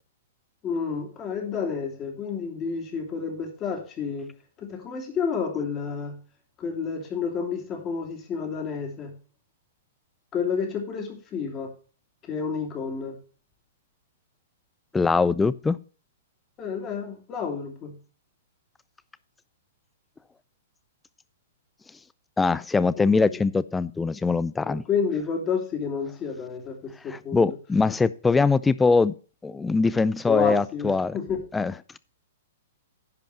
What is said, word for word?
Mm, ah, è danese, quindi dici potrebbe starci. Aspetta, come si chiamava quel, quel centrocampista famosissimo danese? Quello che c'è pure su FIFA, che è un icon. Laudrup? Eh, eh, Laudrup. Ah, siamo a tremilacentottantuno, siamo lontani. Quindi può darsi che non sia danese a questo punto. Boh, ma se proviamo tipo un difensore Croazio. attuale, eh,